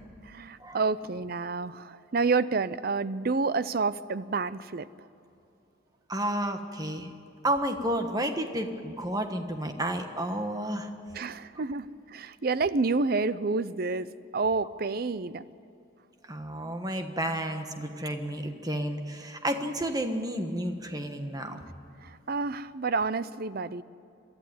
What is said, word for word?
Okay, now. Now your turn. Uh, do a soft bank flip. Ah, okay. Oh my god, why did it got into my eye? Oh, You're like new hair. Who's this? Oh, pain. oh, my bangs betrayed me again. I think so they need new training now. Ah, but honestly, buddy.